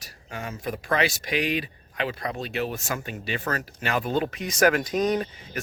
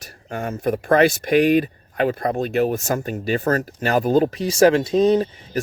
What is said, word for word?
Um, for the price paid, I would probably go with something different. Now, the little P seventeen is